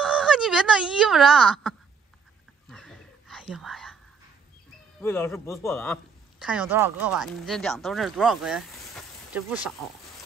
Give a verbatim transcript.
你别弄衣服上。哎呀妈呀，味道是不错的啊。看有多少个吧，你这两兜这多少个呀？这不少。